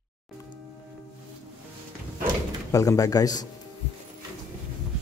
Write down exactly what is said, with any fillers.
Welcome back, guys.